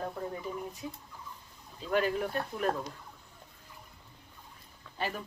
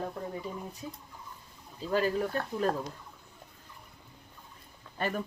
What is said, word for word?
ভালো করে বেটে নিয়েছি। এবার এগুলোকে তুলে দেবো একদম